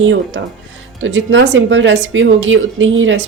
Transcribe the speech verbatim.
नहीं होता। तो जितना सिंपल रेसिपी होगी उतनी ही रेसिपी